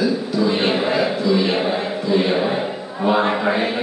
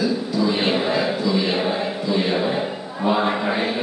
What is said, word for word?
தூயவர் தூயவர் தூயவர் வானக்கடை